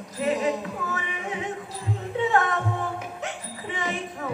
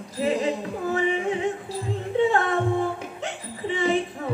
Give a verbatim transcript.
เหตุผลของเราใครเขา